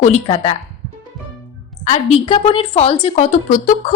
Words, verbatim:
কলিকাতা। আর বিজ্ঞাপনের ফল যে কত প্রত্যক্ষ